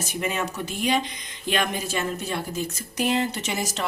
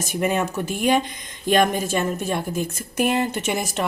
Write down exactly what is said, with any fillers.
Recipe मैंने आपको दी है, या आप मेरे चैनल पे जाकर देख सकते हैं। तो चलें स्टार्ट